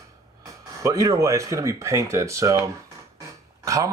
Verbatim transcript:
But either way, it's going to be painted, so comment